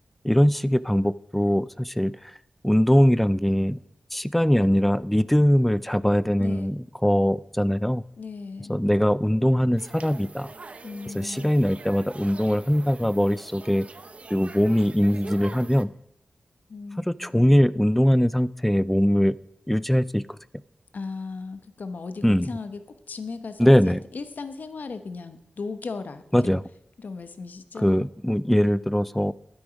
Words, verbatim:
이런 식의 방법도 사실 운동이란 게 시간이 아니라 리듬을 잡아야 네. 되는 거잖아요. 네. 그래서 '내가 운동하는 사람이다.' 그래서 시간이 음. 날 때마다 운동을 한다가 머릿속에 그리고 몸이 인지를 하면 음. 하루 종일 운동하는 상태의 몸을 유지할 수 있거든요. 아 그러니까 막 어디가 음. 이상하게 꼭 짐에 가지 네네. 않아도 일상생활에 그냥 녹여라 이런 맞아요. 이런 말씀이시죠? 그 뭐 예를 들어서